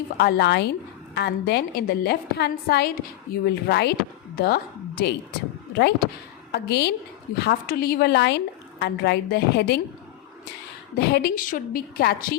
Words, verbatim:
a line, and then in the left hand side you will write the date, right? Again you have to leave a line and write the heading. The heading should be catchy